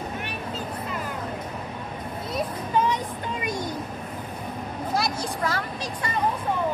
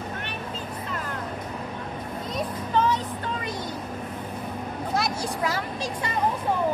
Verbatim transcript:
My Pixar is Toy Story. What is from Pixar also?